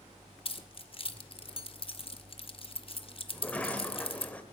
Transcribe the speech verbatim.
(no speech)